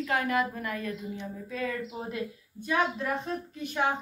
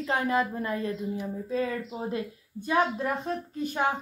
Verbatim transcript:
कायनात बनाई है दुनिया में, पेड़ पौधे, जब दरख्त की शाख